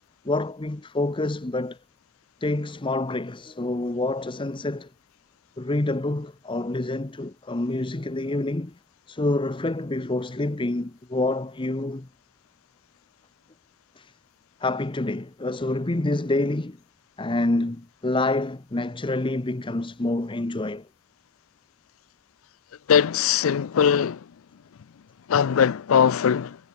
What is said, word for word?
Work with focus but take small breaks. So watch a sunset, read a book, or listen to uh, music in the evening. So reflect before sleeping what you happy today. Uh, so repeat this daily, and life naturally becomes more enjoyable. That's simple uh, but powerful.